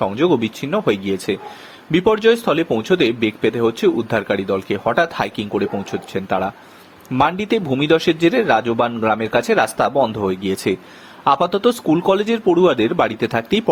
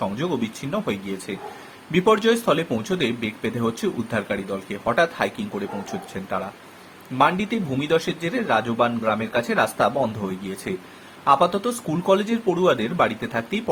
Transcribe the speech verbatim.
সংযোগও বিচ্ছিন্ন হয়ে গিয়েছে। বিপর্যয় স্থলে পৌঁছতে বেগ পেতে হচ্ছে উদ্ধারকারী দলকে। হঠাৎ হাইকিং করে পৌঁছচ্ছেন তারা। মান্ডিতে ভূমিধসের জেরে রাজবান গ্রামের কাছে রাস্তা বন্ধ হয়ে গিয়েছে। আপাতত স্কুল কলেজের পড়ুয়াদের বাড়িতে থাকতেই